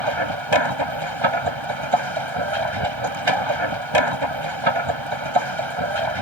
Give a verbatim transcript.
(no speech)